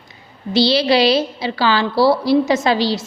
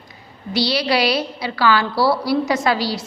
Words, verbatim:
दिए गए अरकान को इन तस्वीर